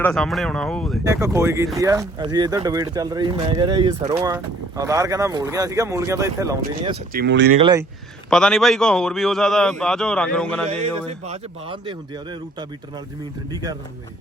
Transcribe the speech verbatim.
ਜਿਹੜਾ ਸਾਹਮਣੇ ਆਉਣਾ ਉਹ ਇੱਕ ਖੋਜ ਕੀਤੀ ਆ ਅਸੀਂ ਇੱਧਰ ਡਿਬੇਟ ਚੱਲ ਰਹੀ ਸੀ। ਮੈਂ ਕਹਿ ਰਿਹਾ ਇਹ ਸਰੋਂ ਆ, ਅਵਤਾਰ ਕਹਿੰਦਾ ਮੂਲੀਆਂ ਸੀਗਾ। ਮੂਲੀਆਂ ਤਾਂ ਇੱਥੇ ਲਾਉਂਦੇ ਨਹੀਂ, ਸੱਚੀ ਮੂਲੀ ਨਿਕਲ ਆਈ। ਪਤਾ ਨਹੀਂ ਭਾਈ ਕੋਈ ਹੋਰ ਵੀ ਹੋ ਸਕਦਾ, ਬਾਅਦ ਚੋਂ ਰੰਗ ਰੁੰਗ ਨਾਲ ਚੇਂਜ ਹੋਵੇ। ਬਾਅਦ ਚ ਬਾਂਹਦੇ ਹੁੰਦੇ ਆ ਉਹਦੇ ਰੂਟਾ ਬੀਟਰ ਨਾਲ ਜ਼ਮੀਨ ਠੰਡੀ ਕਰ ਦਿੰਦੇ।